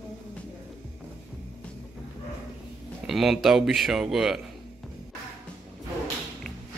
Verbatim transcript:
Vou montar o bichão agora.